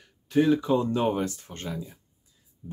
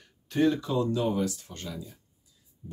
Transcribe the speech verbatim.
tylko nowe stworzenie.